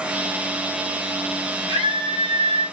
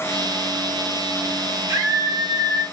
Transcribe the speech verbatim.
(no speech)